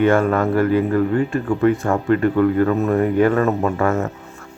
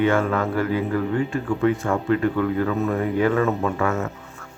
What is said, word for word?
நாங்கள் எங்கள் வீட்டுக்கு போய் சாப்பிட்டு கொள்கிறோம்னு ஏளனம் பண்ணுறாங்க.